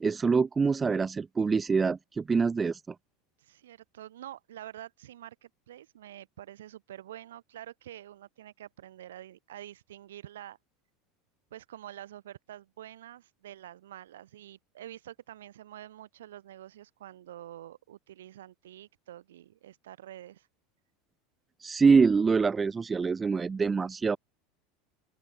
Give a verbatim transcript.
Es solo como saber hacer publicidad. ¿Qué opinas de esto? Cierto, no, la verdad sí, Marketplace me parece súper bueno. Claro que uno tiene que aprender a, di- a distinguir la, pues como las ofertas buenas de las malas. Y he visto que también se mueven mucho los negocios cuando utilizan TikTok y estas redes. Sí, lo de las redes sociales se mueve demasiado.